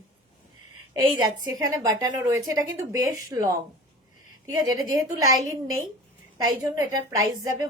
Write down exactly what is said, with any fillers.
এই যাচ্ছে, এখানে বাটানো রয়েছে, এটা কিন্তু বেশ লং, ঠিক আছে। এটা যেহেতু লাইলিন নেই তাই জন্য এটার প্রাইস যাবে